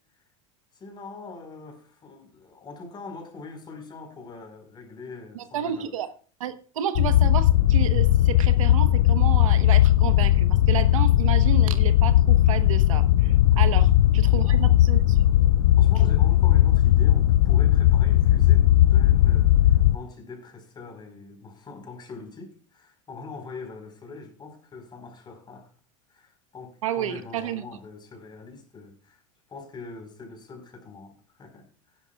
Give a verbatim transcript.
Sinon, euh, faut- en tout cas, on doit trouver une solution pour euh, régler Mais son quand même, tu, maladie. euh, euh, comment tu vas savoir ce qui- euh, ses préférences et comment euh, il va être convaincu? Parce que la danse, imagine, il n'est pas trop fan de ça. Alors, tu trouveras une autre solution. Franchement, j'ai encore une autre idée. On pourrait préparer une fusée pleine euh, d'antidépresseurs et d'anxiolytiques. On va l'envoyer vers le soleil. Je pense que ça marchera. Donc, Ah on est oui, dans un carrément. monde surréaliste. Je pense que c'est le seul traitement.